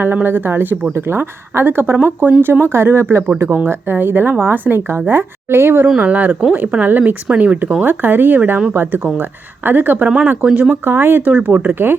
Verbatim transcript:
நல்ல மிளகு தாளித்து போட்டுக்கலாம். அதுக்கப்புறமா கொஞ்சமாக கருவேப்பிலை போட்டுக்கோங்க. இதெல்லாம் வாசனைக்காக, ஃப்ளேவரும் நல்லாயிருக்கும். இப்போ நல்லா மிக்ஸ் பண்ணி விட்டுக்கோங்க, கறியை விடாமல் பார்த்துக்கோங்க. அதுக்கப்புறமா நான் கொஞ்சமாக காயத்தூள் போட்டிருக்கேன்.